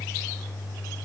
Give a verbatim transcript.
(no speech)